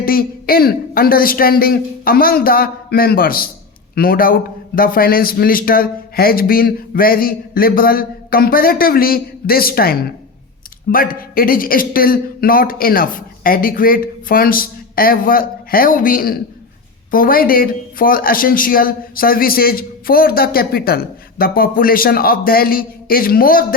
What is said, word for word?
in understanding among the members. No doubt, the finance minister has been very liberal comparatively this time, but it is still not enough. Adequate funds ever have been provided for essential services for the capital. The population of Delhi is more than